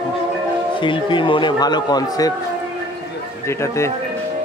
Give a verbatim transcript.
শিল্পীর মনে ভালো কনসেপ্ট, যেটাতে